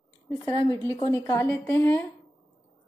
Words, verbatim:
इस तरह हम इडली को निकाल लेते हैं।